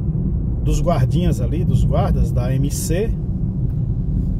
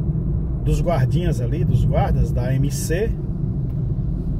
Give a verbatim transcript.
dos guardinhas ali, dos guardas da A M C.